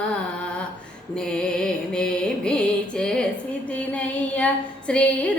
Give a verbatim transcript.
నేనేమి చేసి తినయ్య శ్రీ